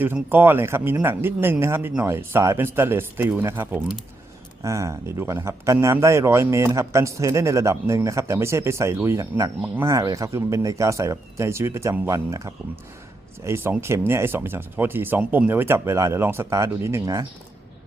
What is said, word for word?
สตีลทั้งก้อนเลยครับมีน้ำหนักนิดนึงนะครับนิดหน่อยสายเป็นสแตนเลสสตีลนะครับผมอ่าเดี๋ยวดูกันนะครับกันน้ำได้ร้อยเมตรครับกันสะเทือนได้ในระดับหนึ่งนะครับแต่ไม่ใช่ไปใส่ลุยหนักๆมากๆเลยครับคือมันเป็นนาฬิกาใส่แบบในชีวิตประจำวันนะครับผมไอ้สองเข็มเนี่ยไอ้สองไม่ใช่โทษทีสองปุ่มเนี่ยไว้จับเวลาเดี๋ยวลองสตาร์ทดูนิดนึงนะ